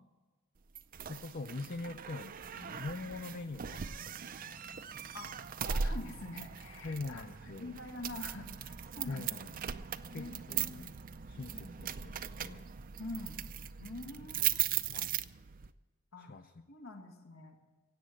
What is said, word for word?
それこそお店によっては日本語のメニューがそうなんですね。そうなんですよ。そうなんですよ。結構親切なことうん。うん。はい。しますね。そうなんですね。